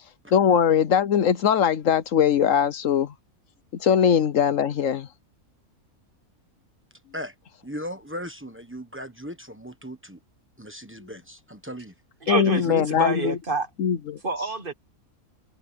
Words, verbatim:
Don't worry, it doesn't. It's not like that where you are. So it's only in Ghana here. Eh, you know, very soon eh, you graduate from motor to Mercedes Benz. I'm telling you. Amen. I receive it. For all the